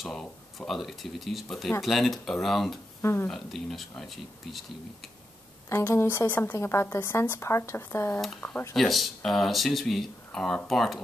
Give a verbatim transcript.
also for other activities, but they yeah. plan it around mm-hmm. uh, the UNESCO I G PhD week. And can you say something about the SENS part of the course? Yes, uh, since we are part of